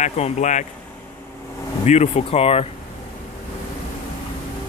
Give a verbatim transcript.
Black on black, beautiful car.